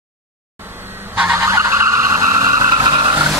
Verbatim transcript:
(no speech)